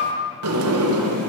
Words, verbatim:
(no speech)